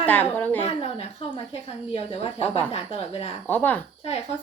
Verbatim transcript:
ตามเขาแล้วไงบ้านเราเนี่ยเข้ามาแค่ครั้งเดียวแต่ว่าแถวบ้านด่านตลอดเวลาอ๋อป่ะใช่เขา